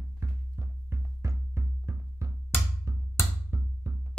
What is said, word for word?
(no speech)